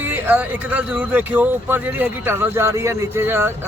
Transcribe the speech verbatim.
ਇੱਕ ਗੱਲ ਜ਼ਰੂਰ ਦੇਖਿਓ, ਉੱਪਰ ਜਿਹੜੀ ਹੈਗੀ ਟਨਲ ਜਾ ਰਹੀ ਹੈ, ਨੀਚੇ ਜਾ